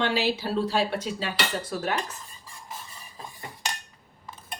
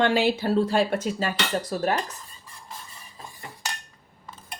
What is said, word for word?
નહીં, ઠંડુ થાય પછી જ નાખી શકશો દ્રાક્ષ.